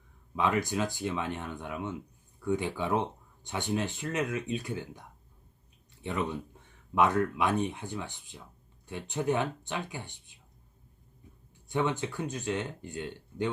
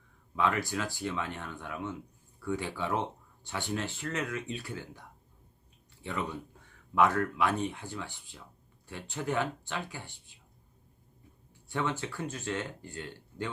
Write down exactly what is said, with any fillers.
말을 지나치게 많이 하는 사람은 그 대가로 자신의 신뢰를 잃게 된다. 여러분, 말을 많이 하지 마십시오. 최대한 짧게 하십시오. 세 번째 큰 주제, 이제 네